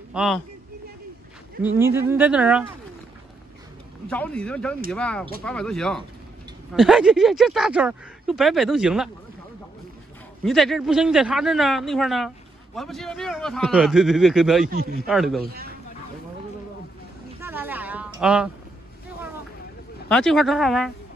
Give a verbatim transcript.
啊，你你你在哪儿啊？你找你的整你呗，我摆摆都行。这这这大招，就摆摆都行了。你在这儿不行，你在他这呢，那块呢？我不精神病吗？他对对对，跟他一一样的都。你看咱俩呀？啊。这块吗？啊，这块正好吗？